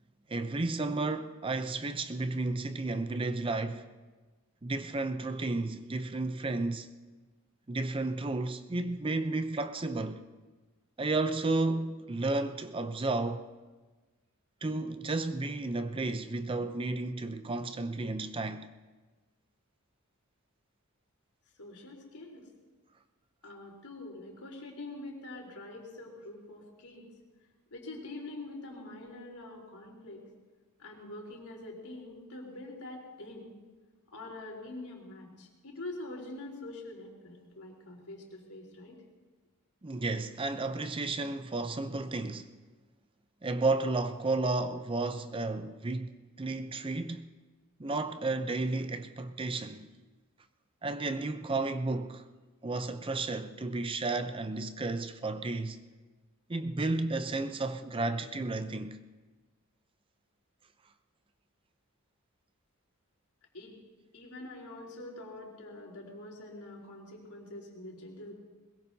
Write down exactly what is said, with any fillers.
Every summer I switched between city and village life, different routines, different friends, different rules. It made me flexible. I also learned to observe, to just be in a place without needing to be constantly entertained. Social skills. Uh, two, negotiating with a drives a group of kids, which is dealing with a minor uh, conflicts and working as a team to build that tent or uh, win a match. It was the original social network, like face to face, right? Yes, and appreciation for simple things. A bottle of cola was a weekly treat, not a daily expectation. And a new comic book was a treasure to be shared and discussed for days. It built a sense of gratitude, I think. It even I also thought uh, that was an uh, consequences in the gentle.